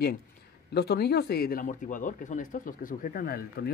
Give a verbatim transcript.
Bien, los tornillos de, del amortiguador, que son estos, los que sujetan al tornillo